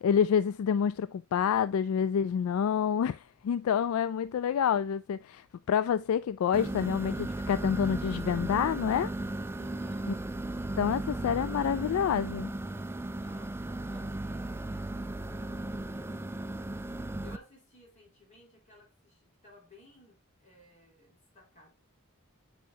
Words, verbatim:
Ele às vezes se demonstra culpado, às vezes não. Então é muito legal você, para você que gosta realmente de ficar tentando desvendar, não é? Então essa série é maravilhosa. Eu assisti recentemente aquela que estava bem é, destacada.